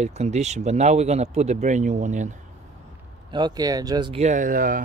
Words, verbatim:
condition, but now we're gonna put the brand new one in. Okay, I just get uh